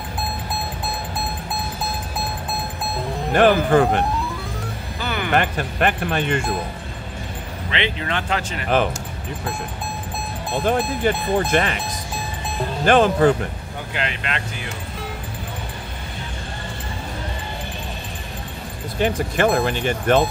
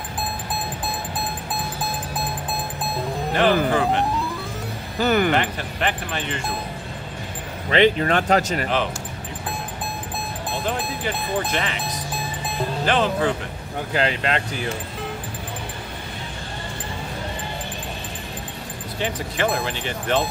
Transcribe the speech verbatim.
No improvement. Hmm. Back to back to my usual. Wait, you're not touching it. Oh, you push it. Although I did get four jacks. No improvement. Okay, back to you. This game's a killer when you get dealt